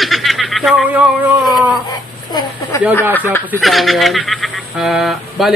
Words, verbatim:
Yo, yo, yo! Yo guys, napunti tayo ngayon. Uh, bali,